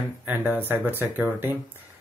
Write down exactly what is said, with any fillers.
and uh, cyber security.